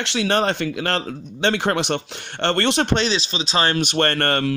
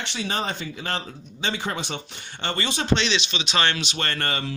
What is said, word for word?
actually, now that I think, now let me correct myself. Uh, we also play this for the times when um,